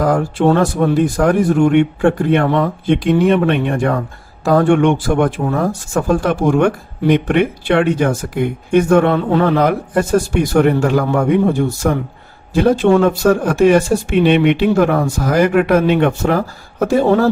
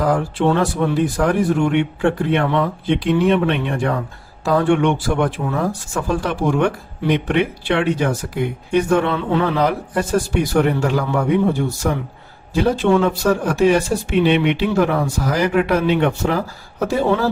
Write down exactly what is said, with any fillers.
ਨਾਲ ਚੋਣਾਂ ਸੰਬੰਧੀ ਸਾਰੀ ਜ਼ਰੂਰੀ ਪ੍ਰਕਿਰਿਆਵਾਂ ਯਕੀਨੀਆਂ ਬਣਾਈਆਂ ਜਾਣ ਤਾਂ ਜੋ ਲੋਕ ਸਭਾ ਚੋਣਾਂ ਸਫਲਤਾਪੂਰਵਕ ਨੇਪਰੇ ਚਾੜੀ ਜਾ ਸਕੇ। ਇਸ ਦੌਰਾਨ ਉਹਨਾਂ ਨਾਲ ਐਸ ਐਸ ਪੀ ਸੁਰਿੰਦਰ ਲਾਂਬਾ ਵੀ ਮੌਜੂਦ ਸਨ। ਜ਼ਿਲ੍ਹਾ ਚੋਣ ਅਫਸਰ ਅਤੇ ਐਸ ਐਸ ਪੀ ਨੇ ਮੀਟਿੰਗ ਦੌਰਾਨ ਸਹਾਇਕ ਰਿਟਰਨਿੰਗ ਅਫਸਰਾਂ ਅਤੇ ਉਹਨਾਂ